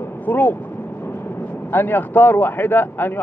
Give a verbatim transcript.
فروق، أن يختار واحدة، أن